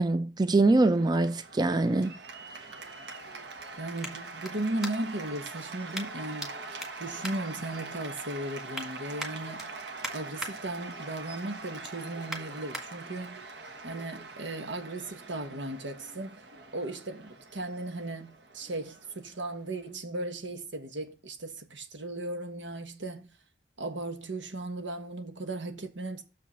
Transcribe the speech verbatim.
Yani güceniyorum artık yani. Yani bu durumda ne yapabilirsin? Şimdi ben yani düşünüyorum sana ne tavsiye verebilirim diye. Yani agresif dav- davranmak da bir çözüm olmayabilir. Çünkü hani e, agresif davranacaksın. O işte kendini hani şey suçlandığı için böyle şey hissedecek. İşte sıkıştırılıyorum ya işte abartıyor şu anda ben bunu bu kadar hak etmedim.